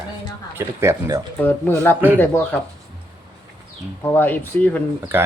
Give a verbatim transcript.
เลยเนาะค่ะเจ็ดแปดเดียวเปิดมือรับเลยได้บ่ครับเพราะว่า เอฟ ซี เพิ่น